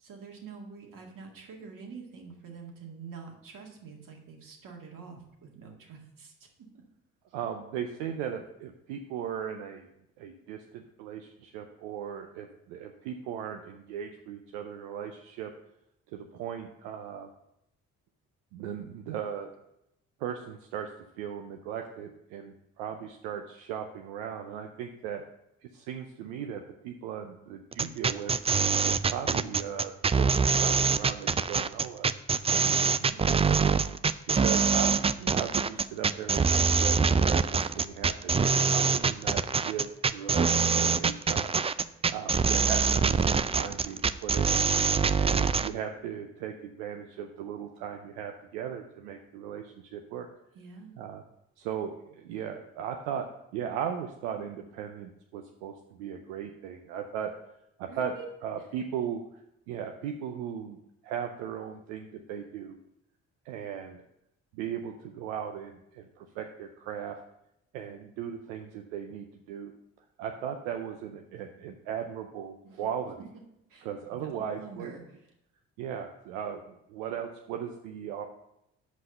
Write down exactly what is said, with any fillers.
So there's no re I've not triggered anything for them to not trust me. It's like they've started off with no trust. um, they say that if, if people are in a, a distant relationship, or if, if people aren't engaged with each other in a relationship to the point, uh, then the person starts to feel neglected and probably starts shopping around. And I think that it seems to me that the people uh, that you deal with probably uh, shopping around that you don't know of. Because how, how can you sit up there and let something happen? How can you not give to a shot? Uh, there has to be some time being put in. You have to take advantage of the little time you have together to make the relationship work. Yeah. Uh, So, yeah, I thought, yeah, I always thought independence was supposed to be a great thing. I thought, I thought uh, people, yeah, people who have their own thing that they do and be able to go out and, and perfect their craft and do the things that they need to do. I thought that was an, an, an admirable quality, because otherwise, what, yeah, uh, what else, what is the uh,